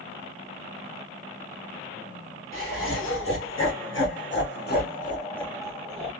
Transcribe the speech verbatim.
(no speech)